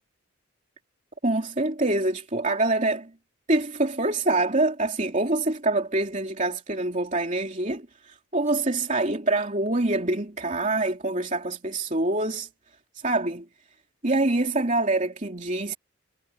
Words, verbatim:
Com certeza, tipo, a galera teve- foi forçada, assim, ou você ficava preso dentro de casa esperando voltar a energia, ou você saía pra rua, ia brincar e conversar com as pessoas, sabe? E aí essa galera que diz